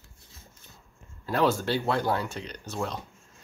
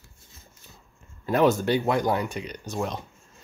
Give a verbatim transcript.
And that was the big white line ticket as well.